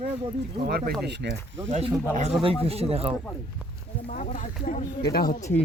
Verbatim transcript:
এটা হচ্ছে